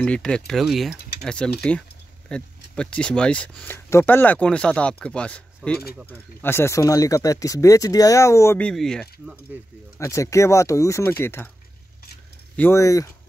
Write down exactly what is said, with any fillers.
Tractor भी है S M T पच्चीस बाईस। तो पहला कौन सा था आपके पास? अच्छा सोनालिका पैंतीस बेच दिया या वो अभी भी है? ना, बेच दिया। अच्छा क्या बात हुई उसमें? क्या था यो